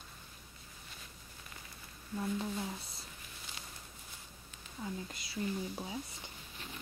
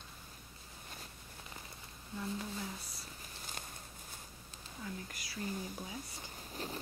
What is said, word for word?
Nonetheless, I'm extremely blessed